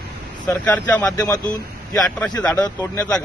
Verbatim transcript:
सरकारच्या माध्यमातून ही अठराशे झाडं तोडण्याचा